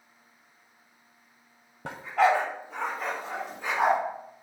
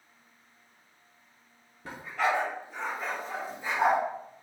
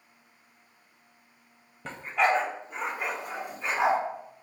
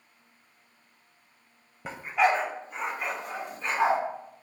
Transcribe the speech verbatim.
(no speech)